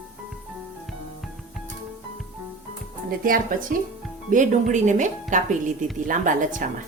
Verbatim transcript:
અને ત્યાર પછી બે ડુંગળીને મેં કાપી લીધી હતી લાંબા લચ્છામાં.